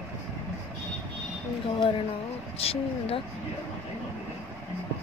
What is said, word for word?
இங்கே வரணும் சின்னதாக